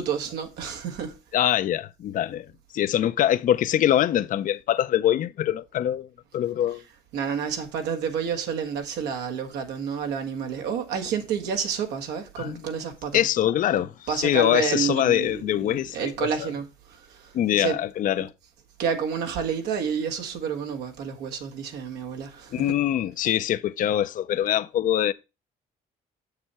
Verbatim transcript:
¿no? Ah, ya, dale. Sí, eso nunca, porque sé que lo venden también, patas de pollo, pero nunca lo, nunca lo probé. No, no, no, esas patas de pollo suelen dárselas a los gatos, no a los animales. O oh, hay gente que hace sopa, ¿sabes? Con, con esas patas. Eso, claro. Para sí, o esa sopa de, de hueso. El colágeno. Ya, sí, claro. Queda como una jaleita y eso es súper bueno para, para los huesos, dice mi abuela. Mm, sí, sí he escuchado eso, pero me da un poco de...